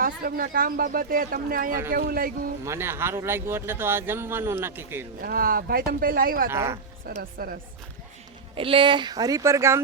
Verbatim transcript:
આશ્રમના કામ બાબતે તમને અહીંયા કેવું લાગ્યું? મને સારું લાગ્યું એટલે તો આ જમવાનું નક્કી કર્યું. હા ભાઈ તમે પહેલા આવ્યા હતા. સરસ સરસ. એટલે હરિપર ગામ